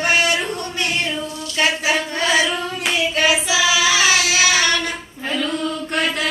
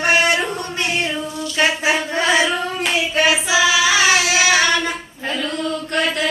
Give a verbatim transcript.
करूं मेरू कत करूं मैं कसायान रूकत